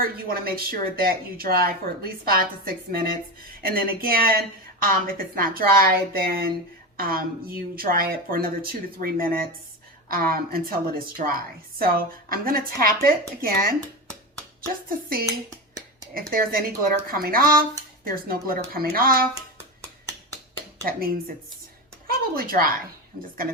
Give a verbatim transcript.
You want to make sure that you dry for at least five to six minutes. And then again, um, if it's not dry, then um, you dry it for another two to three minutes um, until it is dry. So I'm going to tap it again just to see if there's any glitter coming off. If there's no glitter coming off, that means it's probably dry. I'm just going to